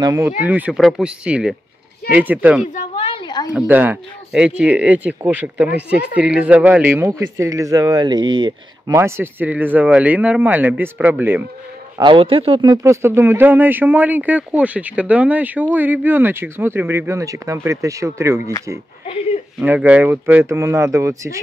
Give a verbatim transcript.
Мы вот Люсю пропустили. Эти-то, а да, эти, этих кошек-то мы всех стерилизовали, и муху стерилизовали, и Масю стерилизовали, и нормально, без проблем. А вот это вот мы просто думаем, да она еще маленькая кошечка, да она еще, ой, ребеночек. Смотрим, ребеночек нам притащил трех детей. Ага, и вот поэтому надо вот сейчас...